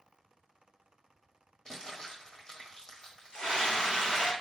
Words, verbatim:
(no speech)